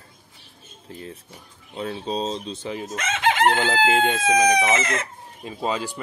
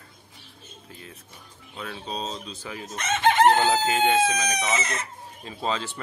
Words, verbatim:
ये इसका, और इनको दूसरा ये दो ये वाला केज है, इससे मैं निकाल के इनको आज इसमें